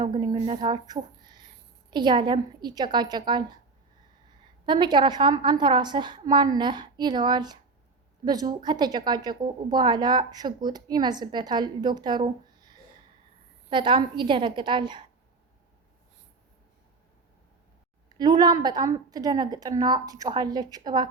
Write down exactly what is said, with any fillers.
ግንኙነታችሁ እያለም ይጨቃጨቃል። በመጨረሻም አንተ ራስህ ማነህ ይለዋል። ብዙ ከተጨቃጨቁ በኋላ ሽጉጥ ይመዝበታል ዶክተሩ። በጣም ይደነግጣል። ሉላም በጣም ትደነግጥና ትጮኻለች። እባክህ